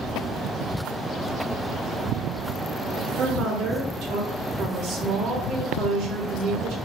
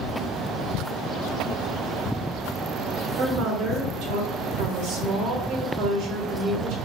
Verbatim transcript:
Her mother took from a small enclosure beneath the